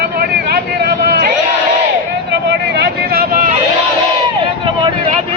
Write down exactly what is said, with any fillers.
మోడీ రాజీనామా, నరేంద్ర మోడీ రాజీనామా, నరేంద్ర మోడీ రాజీ